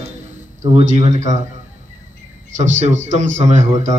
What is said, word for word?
तो वो जीवन का सबसे उत्तम समय होता